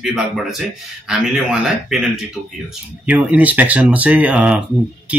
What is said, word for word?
विभागबाट चाहिँ हामीले उहाँलाई पेनल्टी तोकिएको छौँ। यो इन्स्पेक्सनमा चाहिँ के